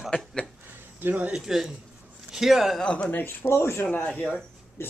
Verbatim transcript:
You know, it, uh, here of an explosion I hear, it's